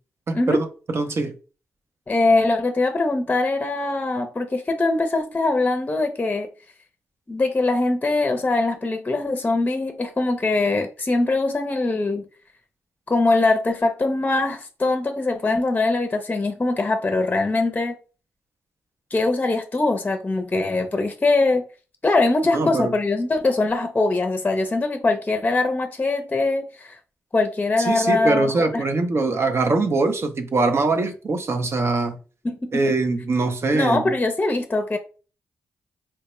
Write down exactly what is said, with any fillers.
Ah, Ujú. perdón, perdón, sigue. Eh, lo que te iba a preguntar era, porque es que tú empezaste hablando de que, de que la gente, o sea, en las películas de zombies es como que siempre usan el, como el artefacto más tonto que se puede encontrar en la habitación y es como que, ajá, pero realmente, ¿qué usarías tú? O sea, como que, porque es que, claro, hay muchas No, cosas, pero pero yo siento que son las obvias, o sea, yo siento que cualquiera agarra un machete, cualquiera sí, sí, pero, o agarra sea, por una... ejemplo, agarra un bolso, tipo, arma varias cosas, o sea, eh, no sé. No, pero yo sí he visto que